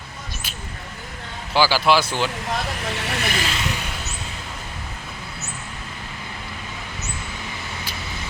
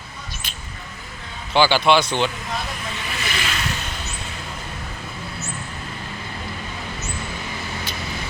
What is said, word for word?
ท่อกับท่อสูตร